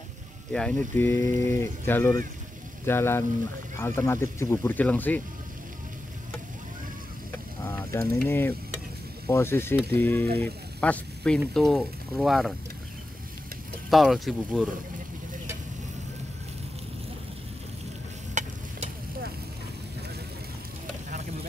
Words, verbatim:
Ya, ini di jalur jalan alternatif Cibubur Cilengsi. Nah, dan ini posisi di pas pintu keluar tol Cibubur.